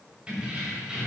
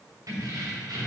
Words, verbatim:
(no speech)